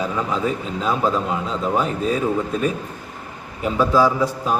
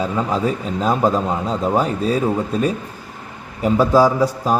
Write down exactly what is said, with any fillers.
കാരണം അത് എണ്ണാം പദമാണ്. അഥവാ ഇതേ രൂപത്തിൽ എൺപത്താറിൻ്റെ സ്ഥാ